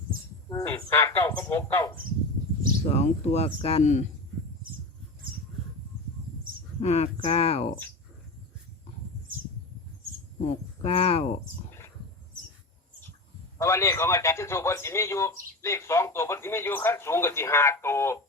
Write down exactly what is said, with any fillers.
ห้าเก้ากับหกเก้าสองตัวกันห้าเก้าหกเก้าเพราะว่าเลขของอาจารย์ที่ถูกคนที่มีอยู่เลขสองตัวคนที่มีอยู่ขั้นสูงกับที่ห้าตัว